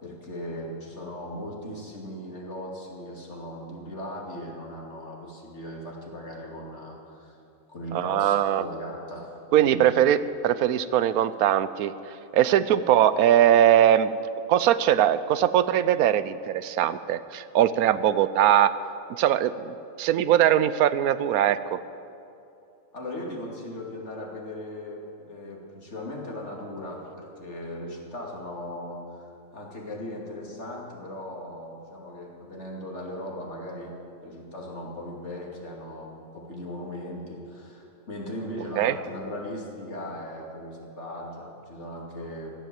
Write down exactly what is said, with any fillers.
perché ci sono moltissimi negozi che sono di privati e non hanno la possibilità di farti pagare con, con il negocio ah, di carta. Quindi preferi- preferiscono i contanti. E senti un po', eh, cosa c'è da- cosa potrei vedere di interessante, oltre a Bogotà? Insomma, eh, se mi puoi dare un'infarinatura, ecco. Allora io ti consiglio di andare a vedere eh, principalmente la natura, perché le città sono anche carine e interessanti, però diciamo che venendo dall'Europa magari le città sono un po' più vecchie, hanno un po' più di monumenti, mentre invece Ok? la parte naturalistica è più selvaggia, ci sono anche